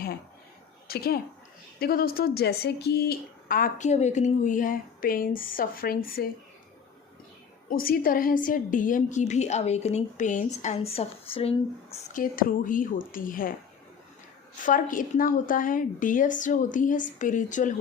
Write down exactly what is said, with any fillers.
हैं। ठीक है, देखो दोस्तों, जैसे कि आपकी अवेकनिंग हुई है पेन सफरिंग से, उसी तरह से डीएम की भी अवेकनिंग पेन्स एंड सफरिंग्स के थ्रू ही होती है। फ़र्क इतना होता है, डीएफ्स जो होती हैं स्पिरिचुअल